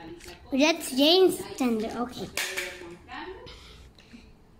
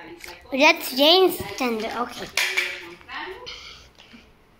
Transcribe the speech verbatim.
That's Jane's tender. Okay.